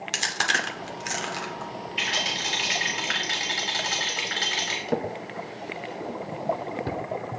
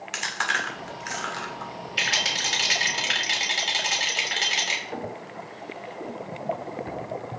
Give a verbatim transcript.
(no speech)